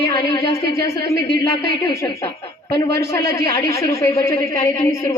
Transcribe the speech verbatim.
आणि जास्तीत जास्त तुम्ही दीड लाखही ठेवू शकता, पण वर्षाला जी अडीचशे रुपये बचत आहे त्याने तुम्ही